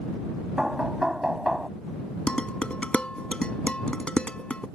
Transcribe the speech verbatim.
(no speech)